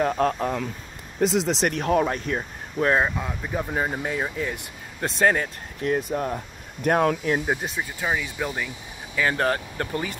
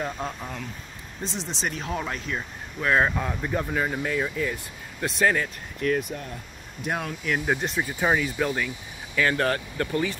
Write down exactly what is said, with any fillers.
Uh, um, this is the city hall right here, where uh, the governor and the mayor is. The Senate is uh, down in the district attorney's building, and uh, the police